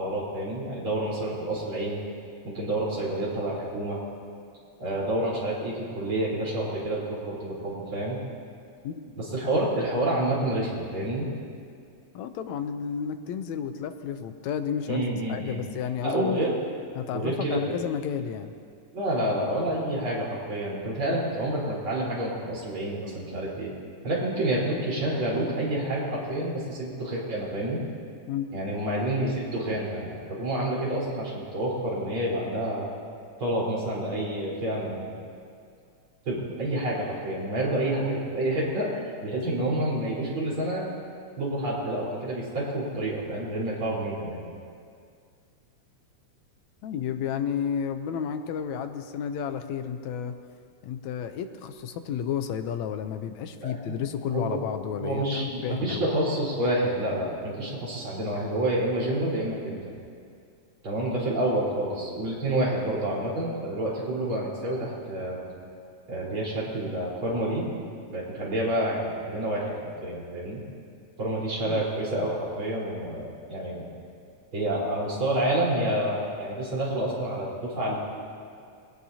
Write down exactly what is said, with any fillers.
دورات، فاهمني؟ يعني دوره مثلا في قصر العيني، ممكن دوره في صيدليات تبع الحكومه، آه، دوره مش عارف ايه في الكليه كده، شهر كده بتروح برضه بالحكم، فاهم؟ بس الحوار الحوار عامه رخم، فاهمني؟ اه طبعا، انك تنزل وتلفلف وبتاع دي مش ألذذ حاجة، بس امم يعني لا، اظن وغير وغير هتعرفك على كده. كذا مجال يعني. لا لا لا، ولا اي حاجه حرفيا. انت متهيألك عمرك ما تتعلم حاجه وانت في قصر العيني مثلا، مش عارف ايه. هناك ممكن ياخدوك يشغلوك اي حاجه حرفيا، بس يسدوا خانه، فاهمني؟ مم. يعني هم عايزين يسدوا خانه. يعني الحكومه عامله كده اصلا عشان توفر ان هي يبقى عندها طلب مثلا لاي فئه من طب، اي حاجه حرفيا. ما ياخدوا اي حد في اي حته، بحيث ان هم ما يجوش كل سنه يطلبوا حد. لا، هم كده بيستكفوا بطريقه، فاهم؟ من غير ما يدفعوا جنيه كمان. طيب يعني ربنا معاك كده ويعدي السنة دي على خير. انت انت ايه التخصصات اللي جوه صيدلة؟ ولا ما بيبقاش فيه بتدرسوا كله على هو بعضه، ولا ايه؟ هو عشان مش ما فاهم فيش قوي. تخصص واحد. لا لا، ما فيش تخصص عندنا واحد. هو يا اما جنرال يا اما كلينيكال. تمام؟ ده في الاول خالص، والاثنين واحد برضه عامه. فدلوقتي كله بقى متساوي تحت آه، اللي هي شهاده الفارما دي. بقت مخليها بقى عندنا واحد حرفيا، فاهمني؟ الفارما دي شهاده كويسه قوي حرفيا، و- يعني هي على مستوى العالم، هي يعني لسه داخله اصلا على الدفعه